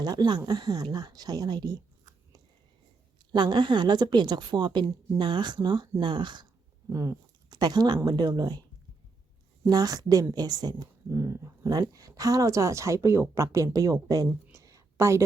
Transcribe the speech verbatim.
แล้วหลังอาหารล่ะใช้อะไรดีหลังอาหารเราจะเปลี่ยนจาก for เป็น nach เนาะ nach อืมแต่ข้างหลังเหมือนเดิมเลย nach dem Essen อืมเพราะนั้นถ้าเราจะใช้ประโยคปรับเปลี่ยนประโยคเป็นไป